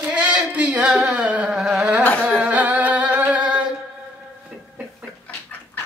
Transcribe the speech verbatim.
Baby,